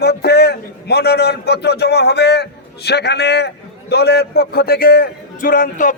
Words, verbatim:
মধ্যে মনোনয়নপত্র জমা হবে, সেখানে দলের পক্ষ থেকে চূড়ান্ত